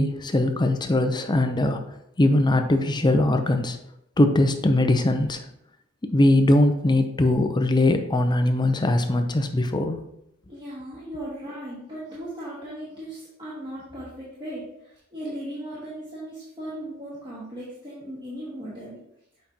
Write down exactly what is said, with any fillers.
cell cultures, and uh, even artificial organs to test medicines. We don't need to rely on animals as much as before. Yeah, you're right, but those alternatives are not perfect weight. A living organism is far more complex than any model.